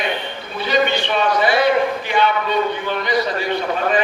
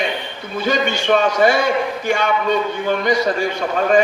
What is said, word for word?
तो मुझे विश्वास है कि आप लोग जीवन में सदैव सफल रहे।